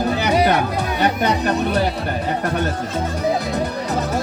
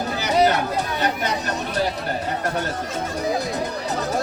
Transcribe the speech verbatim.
একটা একটা একটা একটা ফেলেছে।